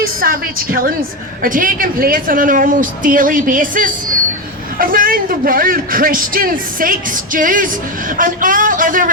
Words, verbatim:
These savage killings are taking place on an almost daily basis. Around the world, Christians, Sikhs, Jews and all other